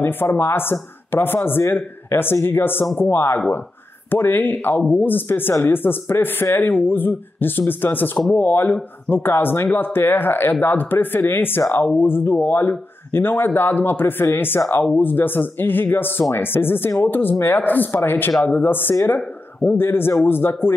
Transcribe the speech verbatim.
em farmácia para fazer essa irrigação com água. Porém, alguns especialistas preferem o uso de substâncias como óleo. No caso, na Inglaterra, é dado preferência ao uso do óleo e não é dado uma preferência ao uso dessas irrigações. Existem outros métodos para a retirada da cera. Um deles é o uso da cureira.